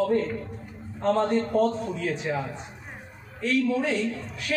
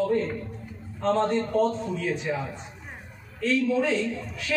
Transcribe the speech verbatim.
তবে আমাদের পথ ফুরিয়েছে আজ। এই মোড়েই